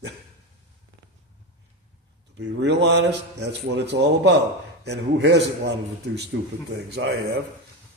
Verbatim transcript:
To be real honest, that's what it's all about. And who hasn't wanted to do stupid things? I have.